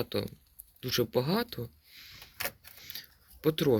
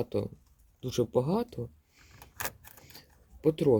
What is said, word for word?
Дуже багато. Потрохи.